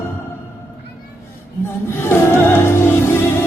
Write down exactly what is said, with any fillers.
난